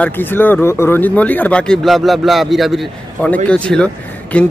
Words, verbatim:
আর কি ছিল রঞ্জিত মল্লিক আর বাকি ব্লা ব্লা ব্লা আবির আবির অনেক কেউ ছিল।